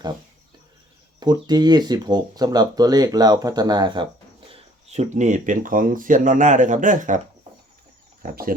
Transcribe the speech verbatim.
ครับพุธที่ยี่สิบหกสำหรับตัวเลขลาวพัฒนาครับชุดนี้เป็นของเซียนนอนหน้าด้วยครับเด้อครับครับเซียน